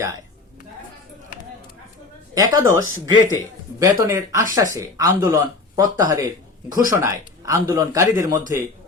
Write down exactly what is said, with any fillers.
যায়। একাদশ গ্রেডে বেতনের আশ্বাসে আন্দোলন প্রত্যাহারের ঘোষণায় আন্দোলনকারীদের মধ্যে